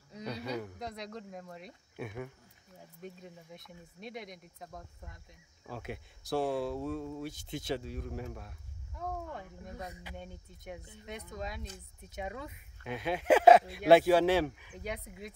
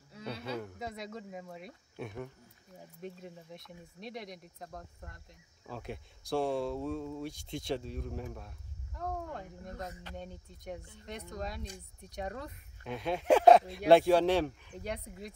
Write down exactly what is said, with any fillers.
Mm-hmm. Uh-huh. That was a good memory. Uh-huh. A big renovation is needed and it's about to happen. Okay. So which teacher do you remember? Oh, I remember many teachers. First one is Teacher Ruth. Just, like your name? We just greet